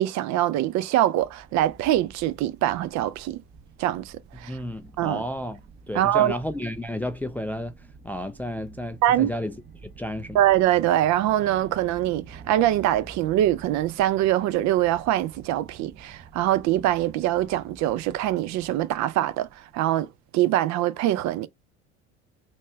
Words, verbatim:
想要的一个效果来配置底板和胶皮，这样子。嗯，哦，对，然后然后买买了胶皮回来啊，在在在家里自己去粘是吗？对对对，然后呢，可能你按照你打的频率，可能三个月或者六个月换一次胶皮，然后底板也比较有讲究，是看你是什么打法的，然后底板它会配合你。